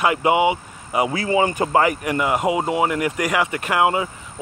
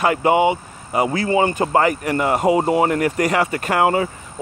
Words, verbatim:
type dog. Uh, we want them to bite and uh, hold on, and if they have to counter